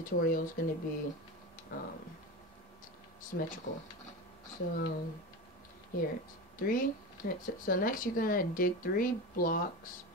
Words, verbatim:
tutorial is going to be um, symmetrical. So um, here, three. So next you're going to dig three blocks